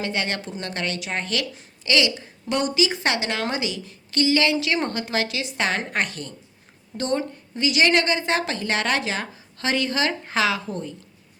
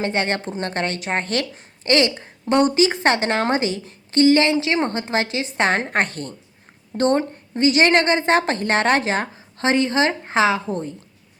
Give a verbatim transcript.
जागा पूर्ण करायच्या आहेत. एक, भौतिक साधनामध्ये किल्ल्यांचे महत्त्वाचे स्थान आहे. दोन, विजयनगरचा पहिला राजा हरिहर हा होय.